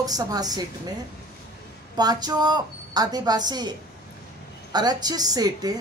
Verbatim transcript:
Lok Sabha seat में पांचों आदिवासी आरक्षित सीटें